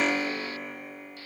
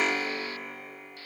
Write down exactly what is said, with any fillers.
(no speech)